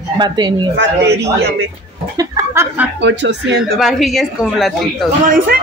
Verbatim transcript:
Batería. Batería, ochocientos. Vajillas con platitos. ¿Cómo dice?